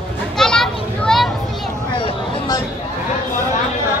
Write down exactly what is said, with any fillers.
Kala Hindu ya Muslim?